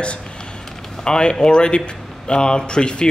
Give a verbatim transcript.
I already uh, previewed